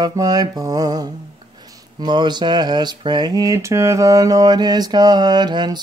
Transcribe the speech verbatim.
of my book. Moses prayed to the Lord his God and